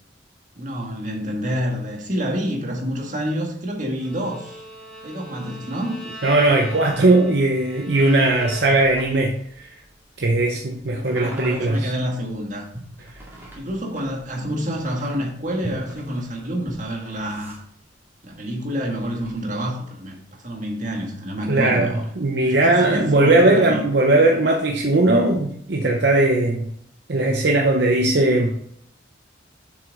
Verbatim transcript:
No, de entender, de... Sí la vi, pero hace muchos años, creo que vi dos. Hay dos Matrix, ¿no? No, no, hay cuatro y, eh, y una saga de anime que es mejor que las Ah, bueno, yo me quedé en películas. la segunda. Incluso cuando hace muchos años trabajaba en una escuela y a veces con los alumnos a ver la, la película y me acuerdo que hicimos un trabajo, pero me pasaron veinte años, hasta no me Claro, acuerdo. Sí, mirá, es volvé a ver, la- muy... volvé a ver Matrix uno y tratá de, en las escenas donde dice